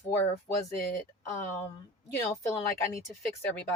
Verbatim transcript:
self-worth? Was it, um, you know, feeling like I need to fix everybody?